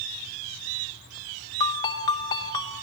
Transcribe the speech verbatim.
(no speech)